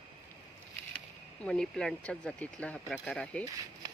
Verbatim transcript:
मनी प्लांटच्याच जातीतला हा प्रकार आहे.